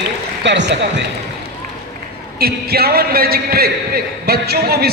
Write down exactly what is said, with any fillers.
कर सकते हैं। इक्यावन मैजिक ट्रिक बच्चों को भी